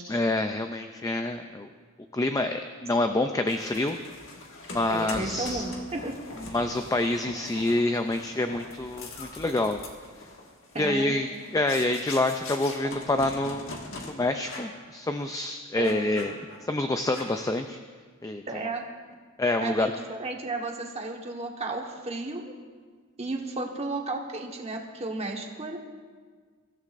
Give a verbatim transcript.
É, realmente é. O clima não é bom porque é bem frio, mas, mas o país em si realmente é muito, muito legal. E aí, é, e aí de lá a gente acabou vindo parar no, no México. Estamos, é, estamos gostando bastante. E, é, é um é lugar diferente, né? Você saiu de um local frio e foi para um local quente, né? Porque o México